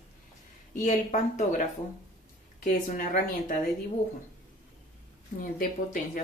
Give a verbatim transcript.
Y el pantógrafo, que es una herramienta de dibujo de potencia